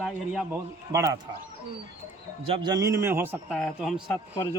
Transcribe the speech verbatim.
Area बहुत बड़ा था। जब ज़मीन में हो सकता है तो हम छत पर जो